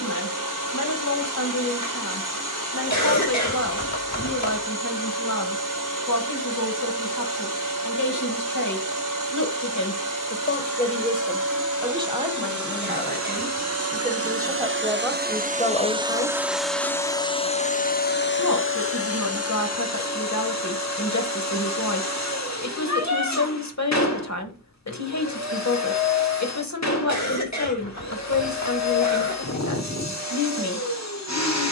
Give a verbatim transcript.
men, men of long-standing in town, men celebrated well, realised intending to arms, while his was all talking capital, engaged in his trade. Look to him, the plump, ready wisdom. I wish I had my own that like him, instead of being shut up forever with dull old times. Not that he did not desire perfect frugality and justice in his wife. It was that he was so indisposed at the time that he hated to be bothered. It was something like the refrain, a phrase handling in epithets. Leave me.